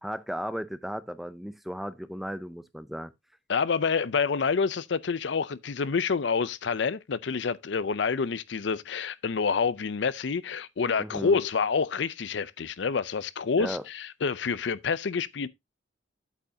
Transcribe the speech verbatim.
hart gearbeitet hat, aber nicht so hart wie Ronaldo, muss man sagen. Ja, aber bei, bei Ronaldo ist es natürlich auch diese Mischung aus Talent. Natürlich hat äh, Ronaldo nicht dieses äh, Know-how wie ein Messi. Oder Mhm. Groß war auch richtig heftig, ne? Was, was Groß Ja, äh, für, für Pässe gespielt